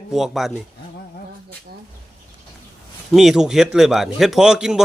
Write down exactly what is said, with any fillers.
ปวกบาดนี่มีทุกเฮ็ดเลยบาดนี่เฮ็ดพอกินบ่